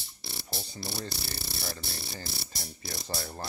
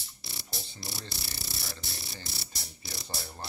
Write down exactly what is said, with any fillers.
pulsing the whiskey to try to maintain ten P S I of line